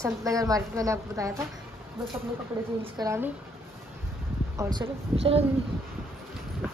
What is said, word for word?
Sant Nagar market मैंने आपको बताया था, बस अपने कपड़े चेंज कराने और चलो चलो दीदी।